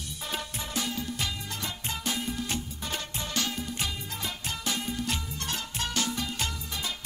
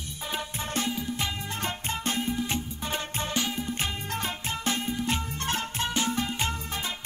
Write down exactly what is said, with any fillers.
(no speech)